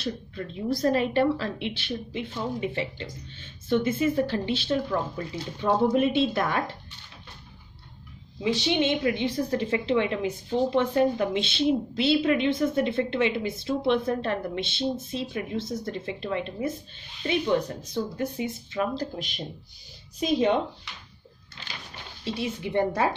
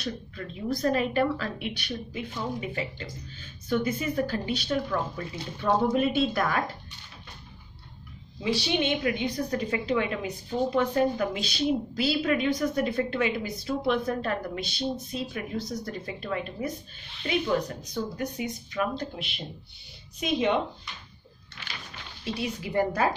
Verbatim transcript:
should produce an item and it should be found defective. So this is the conditional probability. The probability that machine A produces the defective item is four percent, the machine B produces the defective item is two percent, and the machine C produces the defective item is three percent. So this is from the question. See here, it is given that